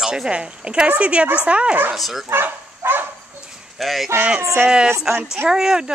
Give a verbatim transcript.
Should I? And can I see the other side? Yeah, certainly. Hey. And it says Ontario